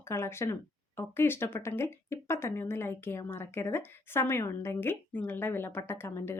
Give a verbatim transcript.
കളക്ഷനും ഒക്കെ ഇഷ്ടപ്പെട്ടെങ്കിൽ ഇപ്പം തന്നെ ഒന്ന് ലൈക്ക് ചെയ്യാൻ മറക്കരുത്. സമയമുണ്ടെങ്കിൽ നിങ്ങളുടെ വിലപ്പെട്ട കമൻറ്റുകൾ